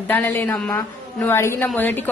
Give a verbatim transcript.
వద్దనలేనమ్మా. నువ్వు అడిగిన మొదటి